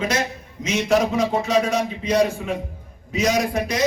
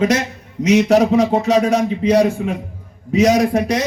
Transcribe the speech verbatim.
అంటే మీ తరఫున కొట్లాడడానికి బీఆర్ఎస్ ఉన్నది. బీఆర్ఎస్ అంటే